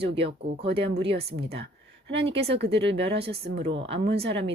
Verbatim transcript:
민족이었고 거대한 무리였습니다. 하나님께서 그들을 멸하셨으므로 암몬 사람이